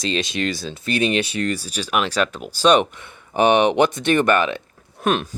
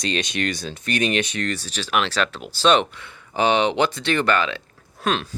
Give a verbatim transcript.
issues and feeding issues. It's just unacceptable. So, uh, what to do about it? Hmm.